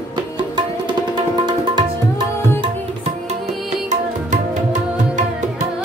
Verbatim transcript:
(no speech)